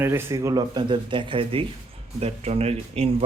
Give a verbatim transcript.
রেসিপিগুলো আপনাদের দেখাই দিই। ডেট্রনের ইনভার্টার